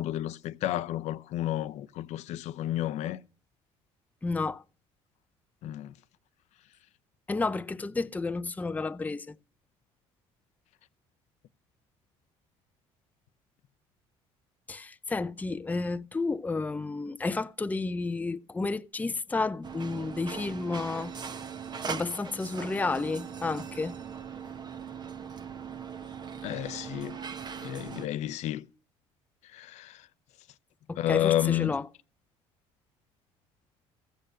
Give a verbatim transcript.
dello spettacolo qualcuno col tuo stesso cognome? No. Mm. Eh no, perché ti ho detto che non sono calabrese. Senti, eh, tu ehm, hai fatto dei, come regista mh, dei film abbastanza surreali anche? Eh sì, direi, direi di sì. Ok, forse ce Ehm, l'ho.